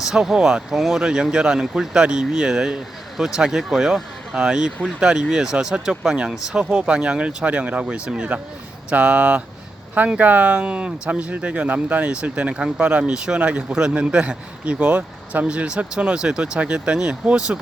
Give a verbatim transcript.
서호와 동호를 연결하는 굴다리 위에 도착했고요. 아, 이 굴다리 위에서 서쪽 방향 서호 방향을 촬영을 하고 있습니다. 자, 한강 잠실대교 남단에 있을 때는 강바람이 시원하게 불었는데 이곳 잠실 석촌호수에 도착했더니 호수